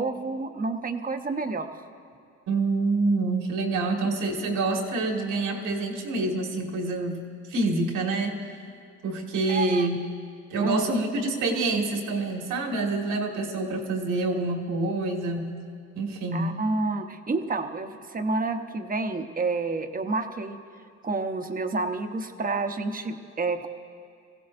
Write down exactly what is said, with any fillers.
novo, não tem coisa melhor. Hum, que legal. Então você gosta de ganhar presente mesmo, assim, coisa física, né? Porque eu gosto muito de experiências também, sabe? Às vezes leva a pessoa para fazer alguma coisa, enfim. Ah, então, eu- semana que vem é, eu marquei com os meus amigos para a gente é,